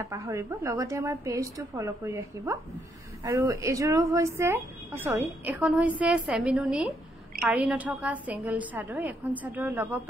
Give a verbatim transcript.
নাপাহৰিব লগতে আমাৰ পেজটো ফলো কৰি ৰাখিব আৰু এজোৰো হৈছে সৰি এখন হৈছে সেমিনুনি পাৰি নথকা সিঙ্গল চাদৰ এখন চাদৰ লব